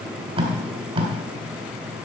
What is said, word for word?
(no speech)